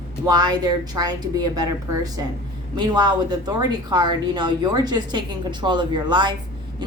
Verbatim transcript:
why they're trying to be a better person. Meanwhile, with the Authority card, you know, you're just taking control of your life. You